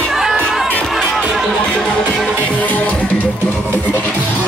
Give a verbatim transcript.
(no speech)